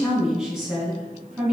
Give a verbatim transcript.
"Tell me," she said, "from